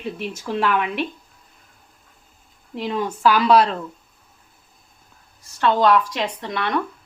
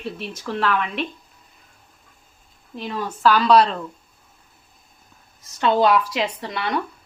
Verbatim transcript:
దించుకుందామండి. నేను sambar stove off చేస్తున్నాను.